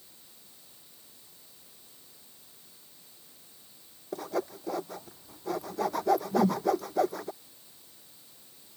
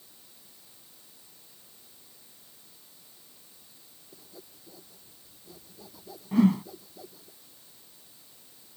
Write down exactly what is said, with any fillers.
(no speech)